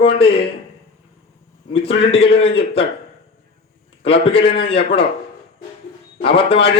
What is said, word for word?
చూడండి, మిత్రుడింటికి వెళ్ళానని చెప్తాడు, క్లబ్కి వెళ్ళానని చెప్పడం, అబద్ధం ఆడి